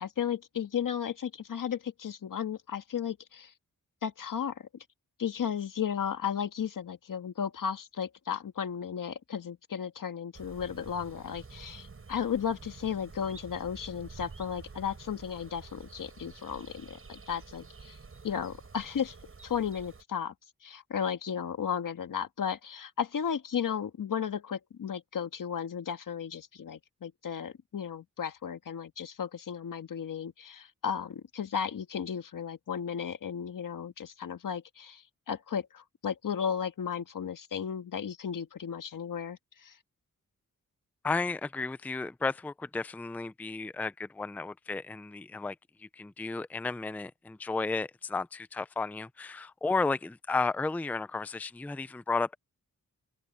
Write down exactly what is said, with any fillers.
I feel like, y you know, it's like if I had to pick just one, I feel like that's hard because, you know, I like you said, like, you'll go past, like, that one minute 'cause it's gonna turn into a little bit longer, like, I would love to say, like, going to the ocean and stuff, but, like, that's something I definitely can't do for only a minute, like, that's, like, you know, twenty minutes tops or, like, you know, longer than that, but I feel like, you know, one of the quick, like, go-to ones would definitely just be, like like, the, you know, breath work and, like, just focusing on my breathing, um, 'cause that you can do for, like, one minute and, you know, just kind of, like, a quick, like, little, like, mindfulness thing that you can do pretty much anywhere. I agree with you, breath work would definitely be a good one that would fit in the like, you can do in a minute, enjoy it, it's not too tough on you, or, like, uh, earlier in our conversation, you had even brought up